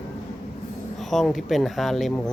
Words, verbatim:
ห้องที่เป็นฮาเร็มของ